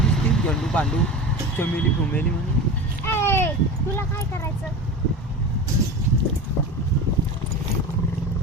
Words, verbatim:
झेंडू बांडू चमेली फुमेली म्हणून. तुला काय करायचं?